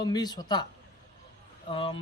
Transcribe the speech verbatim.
मी स्वतः